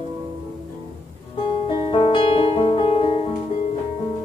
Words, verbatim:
(no speech)